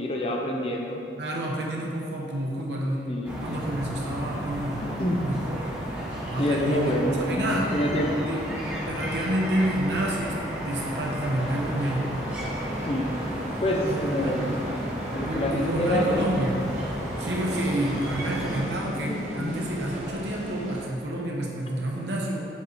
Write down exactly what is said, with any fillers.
Io già aprendiendo. Claro, aprendiendo poco a poco cuando, sí. cuando comenzó estaba tiene tiempo examinando tiene tiempo relativamente en el gimnasio estaba trabajando conmigo sí. Pues eh, la cultura de Colombia sí, porque me han comentado que antes de hace mucho tiempo en Colombia pues me encontraba un gimnasio